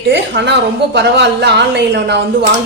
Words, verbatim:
ஆனால் ரொம்ப பரவாயில்ல, ஆன்லைனில் நான் வந்து வாங்கி